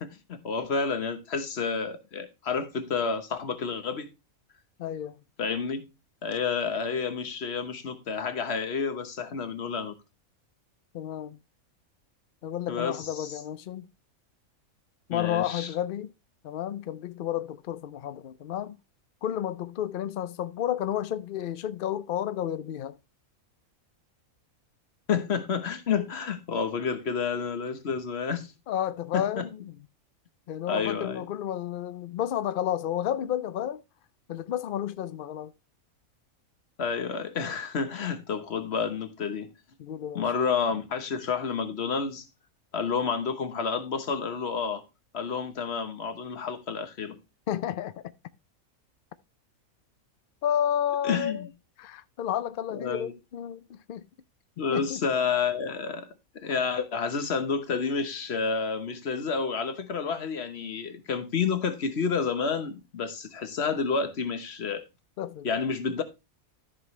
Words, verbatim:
هو فعلا يعني تحس آه، عارف انت صاحبك الغبي، ايوه. فاهمني؟ هي هي مش هي مش نكتة، هي حاجة حقيقية بس احنا بنقولها نكتة. تمام. اقول لك انا واحده بقى، بس ماشي. مره واحد ماشي. غبي، تمام، كان بيكتب ورا الدكتور في المحاضره، تمام. كل ما الدكتور كان يمسح السبوره كان هو يشج يشجع ويقطع ورقه ويرميها. هو فاكر كده يعني ملهاش لازمة يعني. اه انت فاهم. يعني هو فاكر ايوه انه ايوه. كل ما اللي اتمسح ده خلاص هو غبي بقى، فاهم. اللي اتمسح ملوش لازمه خلاص. ايوه ايوه. طب خد بقى النكتة دي. يقول يا باشا. مرة محشش راح لماكدونالدز، قال لهم عندكم حلقات بصل؟ قالوا له اه. قال لهم تمام، اعطوني الحلقة الأخيرة. آه الحلقه الاخيره. بس آه، يعني حاسسها النكتة دي مش آه، مش لذيذة أوي على فكرة. الواحد يعني كان في نكت كتيرة زمان بس تحسها دلوقتي مش، تفرق. يعني مش بتضحك.